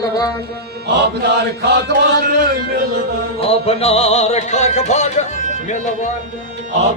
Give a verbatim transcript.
Apnar khak bad milvan, apnar khak bad milvan.